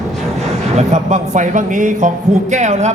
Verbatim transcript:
แล้วครับบั้งไฟบั้งนี้ของครูแก้วนะครับ